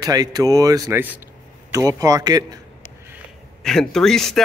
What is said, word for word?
Tight doors, nice door pocket, and three steps.